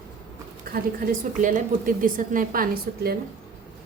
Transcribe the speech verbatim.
खाली खाली सुटलेलं आहे, बुट्टीत दिसत नाही पाणी सुटलेलं.